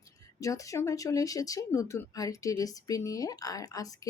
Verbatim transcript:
যথাসময়ে চলে এসেছি নতুন আরেকটি রেসিপি নিয়ে। আর আজকে